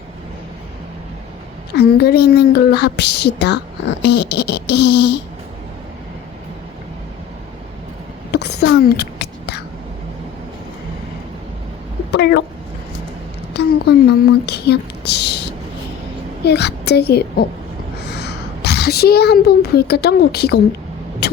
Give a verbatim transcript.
안 그리는 걸로 합시다. 에에에. 똑싸하면 좋겠다. 볼록. 짱구는 너무 귀엽지. 얘 갑자기 어 다시 한번 보니까 짱구 귀가 엄청